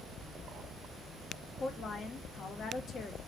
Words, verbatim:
Court Lion, Colorado Territory.